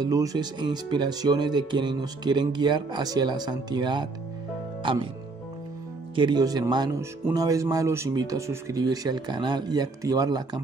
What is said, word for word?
luces e inspiraciones de quienes nos quieren guiar hacia la santidad. Amén. Queridos hermanos, una vez más los invito a suscribirse al canal y activar la campana